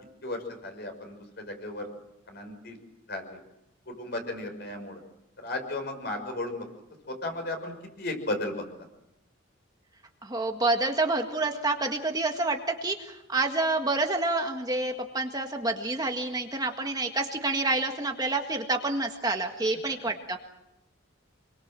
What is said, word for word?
किती वर्ष झाले आपण दुसऱ्या जागेवर स्थानांतरित झाले कुटुंबाच्या निर्णयामुळे. तर आज जेव्हा मग मागं वळून बघतो तर स्वतःमध्ये आपण किती एक बदल बघतात. हो, बदल तर भरपूर असतात. कधी-कधी असं वाटतं, की आज अ, बरं झालं अ, म्हणजे पप्पांचं असं बदली झाली, नाहीतर आपण आहे ना एकाच ठिकाणी राहिलो असतो ना, आपल्याला फिरता पण नसतं आलं. हे पण एक वाटतं.